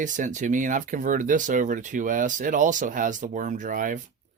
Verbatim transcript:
sent to me, and I've converted this over to two S. It also has the worm drive.